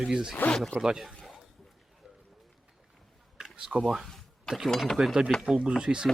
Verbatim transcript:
Візи можна продати. Скоба. Так його можна, як дати, блядь, полбузу свій сил.